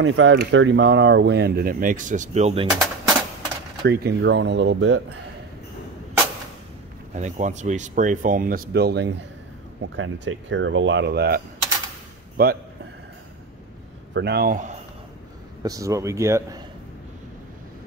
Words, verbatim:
twenty-five to thirty mile an hour wind, and it makes this building creak and groan a little bit. I think once we spray foam this building, we'll kind of take care of a lot of that. But for now, this is what we get.